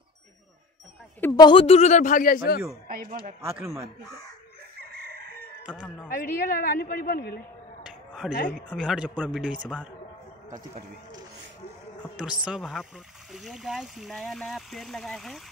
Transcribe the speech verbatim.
बहुत दूर उधर भाग जाय छै आक्रमण खत्म न अभी रियल रानी परी बन गेले हट जा अभी हट जा पूरा वीडियो से बाहर कथि करबे अब तो सब हाफ ये गाइस नया नया पेड़ लगाए हैं